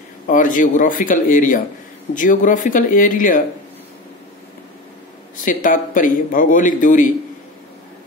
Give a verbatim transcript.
or geographical area। geographical area से तात्पर्य भौगोलिक दूरी